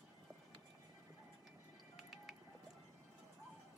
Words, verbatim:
(no speech)